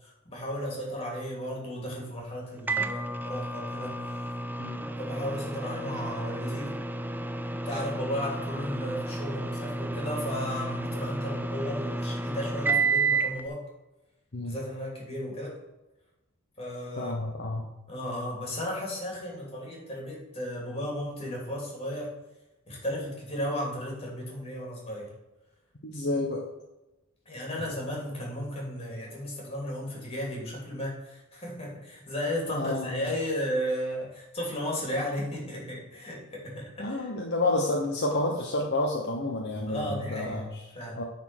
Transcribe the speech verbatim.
باحاول أسيطر عليه برضه داخل في مرحلة المراهقة وكده، فباحاول أسيطر عليه مع والدتي. أنت عارف بابايا على طول شغل ومسافر وكده، فبتبقى أنت القوة الشديدة شوية في البيت مكان باباك، مم. بالذات إن أنا الكبير وكده. ف فاهمك اه. آه آه، بس أنا حاسس يا أخي إن طريقة تربية آه، بابايا ومامتي لأخويا الصغير اختلفت كتير أوي عن طريقة تربيتهم ليا وأنا صغير. ازاي بقى؟ يعني أنا زمان كان ممكن يتم استخدام العنف تجاهي بشكل ما. زي أي ط- اه زي أي آه، طفل مصري يعني. اه ده ده بعض الث- الثقافات في الشرق الأوسط عموما يعني اه، دي ف حقيقة فعلا.